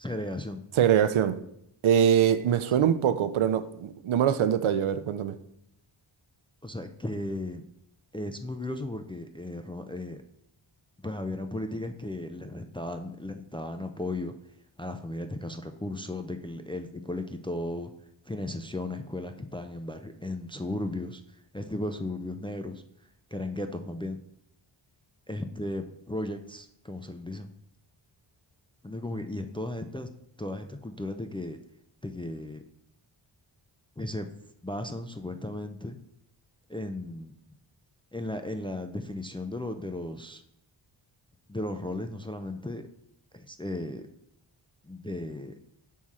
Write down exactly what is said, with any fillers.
Segregación. Segregación. Eh, me suena un poco, pero no, no me lo sé en detalle. A ver, cuéntame. O sea, que es muy curioso porque eh, Ro- eh, pues había unas políticas que le restaban, le restaban apoyo a las familias de escasos recursos, de que el, el tipo le quitó financiación a escuelas que estaban en barrio, en suburbios, este tipo de suburbios negros, que eran guetos más bien, este, projects, como se les dice. Entonces, como que- y en todas estas, todas estas culturas de que, de que, que se basan supuestamente en, en la, en la definición de los, de los, de los roles, no solamente eh, de,